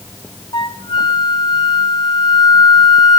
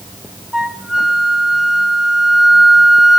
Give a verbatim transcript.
(no speech)